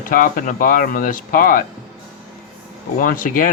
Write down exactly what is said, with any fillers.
top and the bottom of this pot. But once again,